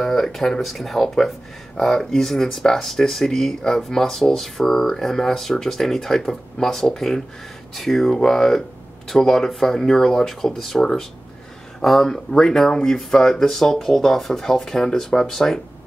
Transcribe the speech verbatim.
Uh, cannabis can help with uh, easing in spasticity of muscles for M S or just any type of muscle pain, to uh, to a lot of uh, neurological disorders. Um, right now, we've uh, this is all pulled off of Health Canada's website.